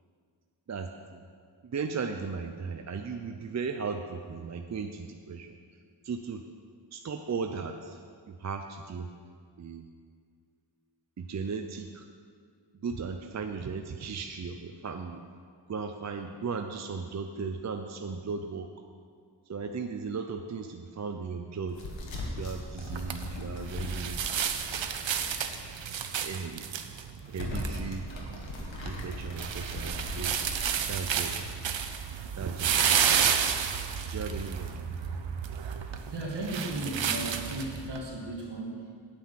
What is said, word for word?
That's the thing. Eventually, they might die, and you will be very heartbroken. You might go into depression. So to stop all that, you have to do a, a genetic go to and find the genetic history of your family. Go and find, go and do some blood tests, go and do some blood work. So I think there's a lot of things to be found in your blood. If you have disease, if you have any um, hereditary infection, et cetera. So that's it. That's it. Do you have any more? Yeah, definitely. Uh, I think that's a good one.